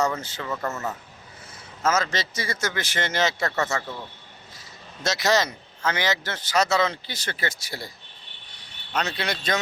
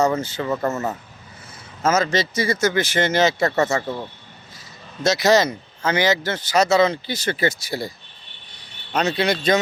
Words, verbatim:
পাবন শুভকামনা। আমার ব্যক্তিগত বিষয় নিয়ে একটা কথা কব। দেখেন, আমি একজন সাধারণ কৃষকের ছেলে। আমি কিন্তু জমি